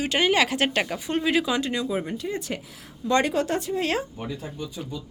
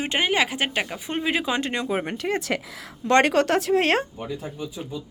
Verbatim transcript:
দুইটা নিলে এক হাজার টাকা। ফুল ভিডিও কন্টিনিউ করবেন, ঠিক আছে? বডি কত আছে ভাইয়া? বডি থাকবে হচ্ছে